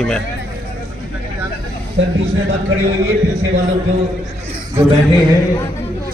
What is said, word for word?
में सर बीच में बात खड़ी हुई है, पीछे वालों को जो बैठे हैं